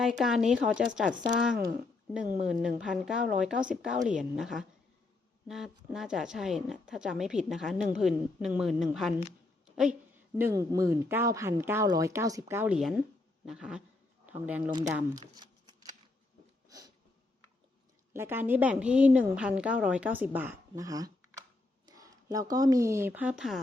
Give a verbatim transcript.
รายการนี้เขาจะจัดสร้าง หนึ่งหมื่นหนึ่งพันเก้าร้อยเก้าสิบเก้า เหรียญ นะคะน่าน่าจะใช่นะถ้าจำไม่ผิดนะคะหนึ่งพันหนึ่งหมื่นหนึ่งพันเอ้ยหนึ่งหมื่นเก้าพันเก้าร้อยเก้าสิบเก้าเหรียญ นะคะทองแดงลมดำรายการนี้แบ่งที่ หนึ่งพันเก้าร้อยเก้าสิบ บาทนะคะแล้วก็มีภาพถ่าย